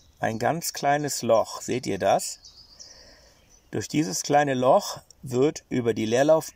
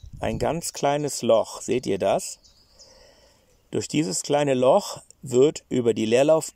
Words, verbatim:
ein ganz kleines Loch. Seht ihr das? Durch dieses kleine Loch wird über die Leerlauf